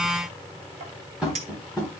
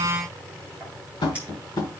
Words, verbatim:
(no speech)